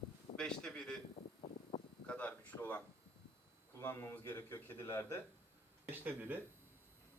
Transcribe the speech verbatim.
beşte biri kadar güçlü olan kullanmamız gerekiyor kedilerde. beşte biri